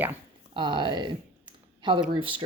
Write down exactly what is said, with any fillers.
yeah, uh, how the roof